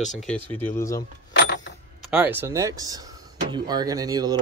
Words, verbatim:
just in case we do lose them. All right, so next you are gonna need a little